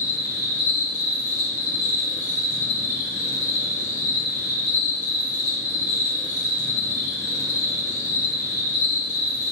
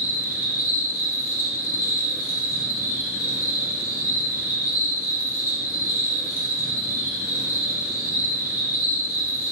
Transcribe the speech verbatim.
(no speech)